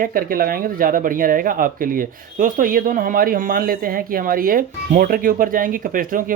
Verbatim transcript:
Check करके लगाएंगे तो ज़्यादा बढ़िया रहेगा आपके लिए। दोस्तों ये दोनों हमारी हम मान लेते हैं कि हमारी ये मोटर के ऊपर जाएंगी, कैपेसिटरों के